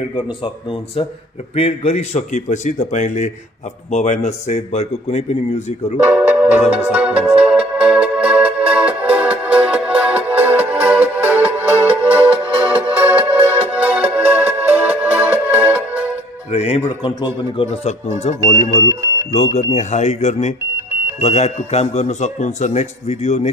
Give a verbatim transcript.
Paid गर्न सक्नुहुन्छ र paid गरिसकेपछि तपाईले आफ्नो मोबाइलमा सेभ भएको कुनै पनि म्युजिकहरु बजाउन सक्नुहुन्छ। र यहीँबाट कन्ट्रोल पनि गर्न सक्नुहुन्छ, भोल्युमहरु लो गर्ने, हाई गर्ने लगायतको काम गर्न सक्नुहुन्छ। Next video